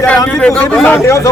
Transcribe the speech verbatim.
ਤੁਸੀਂ ਸਾਡੇ ਹੋ